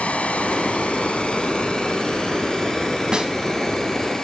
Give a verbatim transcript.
(no speech)